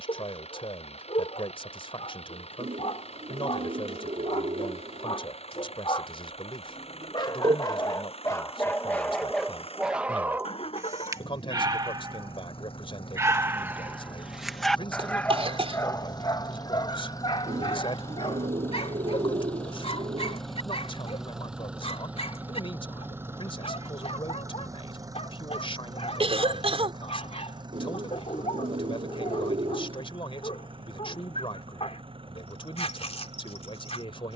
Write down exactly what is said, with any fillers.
trail turned gave great satisfaction to Mukoki, who nodded affirmatively, and the young hunter expressed it as his belief that the winders would not go so far as they'd come. Anyway, the contents of the buckskin bag represented that a few days later Prince did not want to go home without his brothers. He said, "I'll go to Wolf, not tell me where my brothers are. In the meantime, the princess caused a robe to be made of pure shining gold in her castle, and told her people that whoever came riding straight along it would be the true bridegroom, and they were to admit him, so he would wait a year for him.